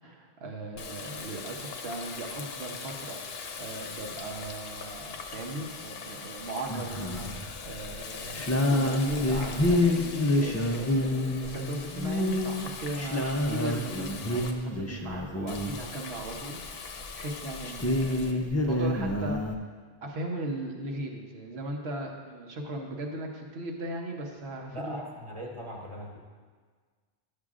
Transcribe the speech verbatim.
آآ للأسف ده بيأخّر فترة آآ بابقى فاهمني؟ م م مُعرّض آآ للتغيير عشان التجربة الاجتماعية فعشان كده دي لازم تبقى معاه وأكيد هاكمّل على طول، بحيث يعني إن تقدر حتى أفهّمه لل لغيري، ز زي ما أنت شكرًا بجد إنك فدتني في ده يعني، بس لأ هافيده. العفو، أنا لا يتّبع كلّنا فيه.